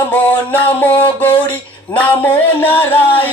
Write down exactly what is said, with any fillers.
নমো নমো Gauri নমো Narayan.